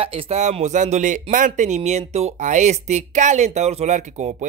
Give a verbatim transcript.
estábamos dándole mantenimiento a este calentador solar que, como pueden